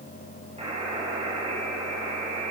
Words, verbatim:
(no speech)